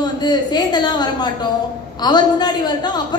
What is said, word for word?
வந்து சேர்ந்தெல்லாம் வரமாட்டோம், அவர் முன்னாடி வரட்டும், அப்புறம்